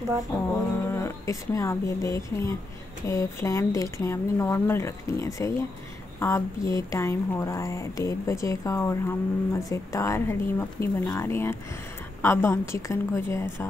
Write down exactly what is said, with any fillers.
और इसमें आप ये देख रहे हैं, फ्लेम देख लें, हमने नॉर्मल रखनी है, सही है। अब ये टाइम हो रहा है डेढ़ बजे का और हम मज़ेदार हलीम अपनी बना रहे हैं। अब हम चिकन को जो है